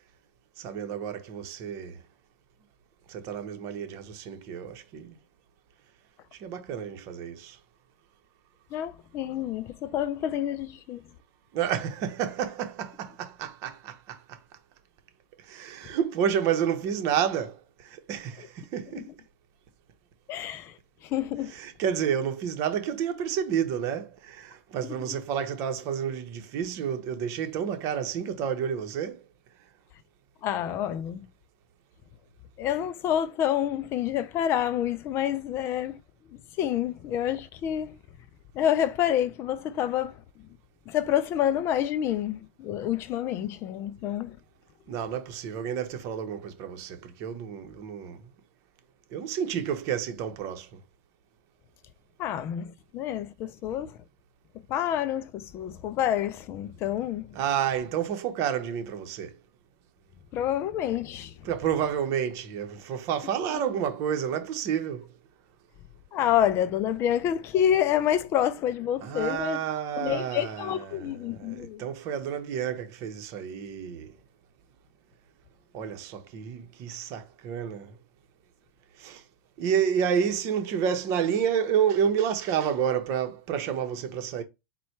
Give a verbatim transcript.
Sabendo agora que você você tá na mesma linha de raciocínio que eu, acho que acho que é bacana a gente fazer isso. Ah, sim, a pessoa tava me fazendo de difícil. Poxa, mas eu não fiz nada. Quer dizer, eu não fiz nada que eu tenha percebido, né? Mas pra você falar que você tava se fazendo de difícil, eu, eu deixei tão na cara assim que eu tava de olho em você? Ah, olha, eu não sou tão assim de reparar muito, mas é, sim, eu acho que eu reparei que você tava se aproximando mais de mim ultimamente, né? Então, Não, não é possível. Alguém deve ter falado alguma coisa pra você, porque eu não, eu não, eu não senti que eu fiquei assim tão próximo. ah, mas né, as pessoas reparam, as pessoas conversam, então Ah, então fofocaram de mim pra você. provavelmente. Ah, Provavelmente. Fa- fa- Falaram alguma coisa, não é possível. Ah, olha, a dona Bianca que é mais próxima de você, né? Nem, nem falou Ah, comigo, entendeu? então foi a dona Bianca que fez isso aí. Olha só que, que sacana. E, e aí, se não tivesse na linha, eu, eu me lascava agora pra, pra chamar você pra sair.